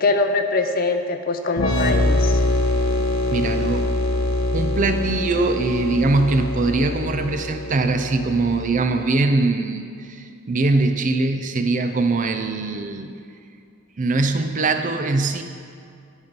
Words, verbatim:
¿Qué lo represente, pues, como país? Mira, lo- un platillo, eh, digamos, que nos podría como representar, así como, digamos, bien, bien de Chile, sería como el... No es un plato en sí,